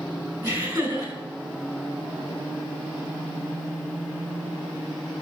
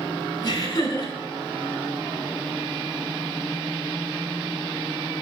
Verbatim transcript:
(no speech)